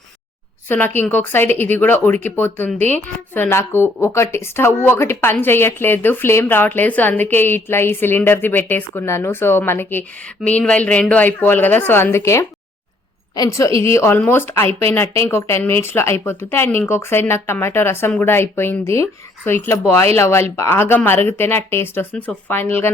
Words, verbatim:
So నాకు ఇంకొక side ఇది కూడా ఉడికిపోతుంది. సో నాకు ఒకటి స్టవ్ ఒకటి పని చేయట్లేదు, ఫ్లేమ్ రావట్లేదు. సో అందుకే ఇట్లా ఈ సిలిండర్ది పెట్టేసుకున్నాను. సో మనకి మీన్ వైల్ రెండు అయిపోవాలి కదా, సో అందుకే. అండ్ సో ఇది ఆల్మోస్ట్ అయిపోయినట్టే, ఇంకొక టెన్ మినిట్స్లో అయిపోతుంది. అండ్ ఇంకొక సైడ్ నాకు టమాటో రసం కూడా అయిపోయింది. సో ఇట్లా బాయిల్ అవ్వాలి, బాగా మరిగితేనే ఆ టేస్ట్ వస్తుంది. సో ఫైనల్గా